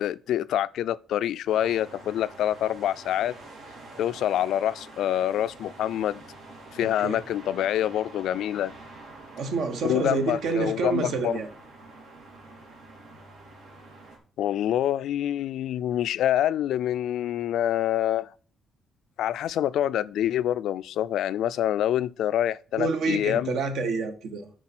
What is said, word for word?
تقطع كده الطريق شوية، تاخد لك تلات أربع ساعات توصل على راس آه، راس محمد. فيها اوكي. أماكن طبيعية برضو جميلة. اسمع، سفر زي دي وجنبك تكلف كام وجنبك مثلا برضو، يعني؟ والله مش أقل من آه، على حسب هتقعد قد إيه برضه يا مصطفى. يعني مثلا لو أنت رايح تلات فول ويكند أيام ثلاثة ايام كده.